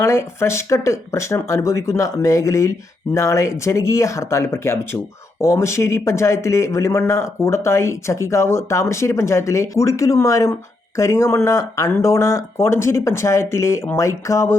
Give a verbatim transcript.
നാളെ fresh cut പ്രശ്നം അനുഭവിക്കുന്ന മേഖലയിൽ നാളെ ജനകീയ ഹർത്താൽ പ്രഖ്യാപിച്ചു. ഓമശ്ശേരി പഞ്ചായത്തിലെ വെളിമണ്ണ, കൂടത്തായി, ചക്കിക്കാവ്, താമരശ്ശേരി പഞ്ചായത്തിലെ കുടിക്കലുമാരം, കരിങ്ങമണ്ണ, അണ്ടോണ, കോടഞ്ചേരി പഞ്ചായത്തിലെ മൈക്കാവ്,